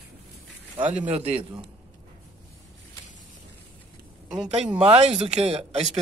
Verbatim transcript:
Olha o meu dedo. Não tem mais do que a experiência.